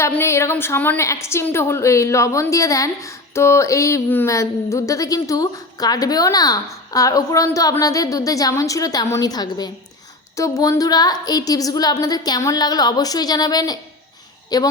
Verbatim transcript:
আপনি এরকম সামান্য এক চিমটে লবণ দিয়ে দেন, তো এই দুধটাতে কিন্তু কাটবেও না, আর উপরন্তু আপনাদের দুধে যেমন ছিল তেমনই থাকবে। তো বন্ধুরা, এই টিপসগুলো আপনাদের কেমন লাগলো অবশ্যই জানাবেন।